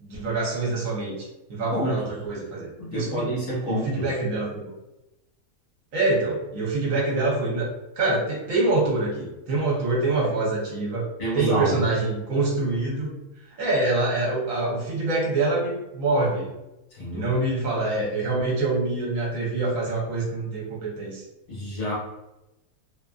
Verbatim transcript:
divagações da sua mente e vá procurar outra Pontos, coisa fazer. porque Isso me, podem ser e o pontos feedback dela foi bom. É, então, e o feedback dela foi, "Na- cara, te- tem um autor aqui, tem um autor, tem uma voz ativa, Temos tem algo. personagem construído. É, ela, é, o a- o feedback dela me move e Sim. não me fala, é, eu realmente eu me, me atrevi a fazer uma coisa que não tem competência. Já